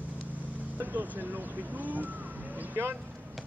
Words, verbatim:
En longitud, en